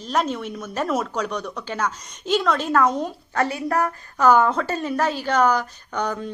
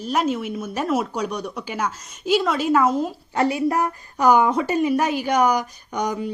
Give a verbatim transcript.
ಎಲ್ಲ ನೀವು ಇನ್ನು ಮುಂದೆ ನೋಡ್ಕೊಳ್ಬೋದು. ಓಕೆನಾ. ಈಗ ನೋಡಿ ನಾವು ಅಲ್ಲಿಂದ ಹೋಟೆಲ್ನಿಂದ ಈಗ